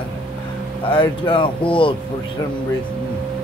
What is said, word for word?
I was on hold for some reason.